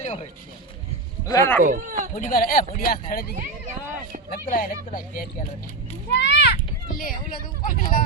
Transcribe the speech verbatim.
ઉડી બાર એ ઉડીયા ખડે દી લગતરાય લગતરાય પેર પેલો લે ઓલા તો